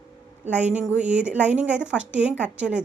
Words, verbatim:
lining ఏది lining అయితే first ఏం కట్ చేయలేదు,